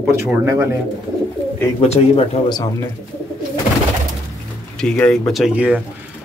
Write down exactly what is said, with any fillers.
ऊपर छोड़ने वाले हैं। एक बच्चा ये बैठा हुआ है सामने, ठीक है, एक बच्चा ये है